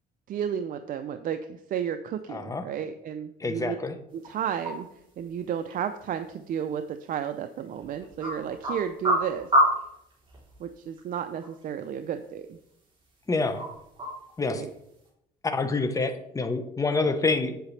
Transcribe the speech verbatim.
dealing with them with like, say you're cooking, Uh-huh. right? And you need Exactly. some time, and you don't have time to deal with the child at the moment, so you're like, "Here, do this," which is not necessarily a good thing. Now, yes, I agree with that. Now, one other thing